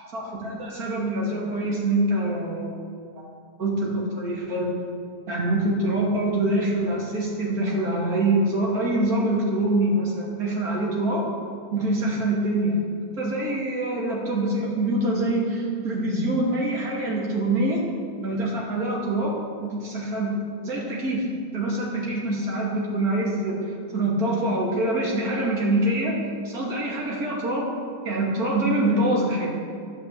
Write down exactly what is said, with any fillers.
صح، ده ده سبب من الأسباب كويس إن أنت قلت النقطة دي فعلا. يعني ممكن تروح برضه داخل على السيستم، داخل على أي نظام أي نظام إلكتروني مثلا داخل عليه تراب، ممكن يسخن الدنيا. حتى زي اللابتوب، زي الكمبيوتر، زي التلفزيون، أي حاجة إلكترونية لو دخل عليها تراب ممكن تسخنها. زي التكييف، أنت مثلا التكييف مش ساعات بتكون عايز تنضفه أو كده، ماشي دي حاجة ميكانيكية، بس قصدي أي حاجة فيها تراب، يعني التراب دايما بيبوظ الحاجة.